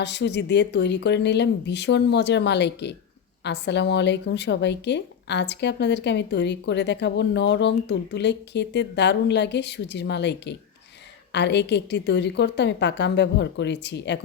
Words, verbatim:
আর সুজি দিয়ে তৈরি করে নিলাম ভীষণ মজার মালাই কেক। আসসালামু আলাইকুম সবাইকে। আজকে আপনাদেরকে আমি তৈরি করে দেখাবো নরম তুলতুলে খেতে দারুণ লাগে সুজির মালাই কেক। আর এই কেকটি তৈরি করতে আমি পাকাম ব্যবহার করেছি। এখন